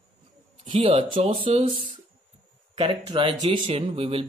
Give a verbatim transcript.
Here, Chaucer's characterization we will